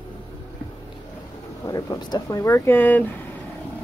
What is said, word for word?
Water pump's definitely working.